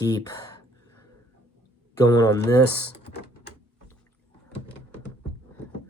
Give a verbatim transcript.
keep going on this.